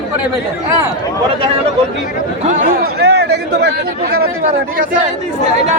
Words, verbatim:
করে দেখা গেল গোলকি খুব এটা কিন্তু ভাই খুব উপকার হতে পারে, ঠিক আছে?